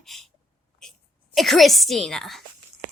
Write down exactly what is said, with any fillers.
Christina.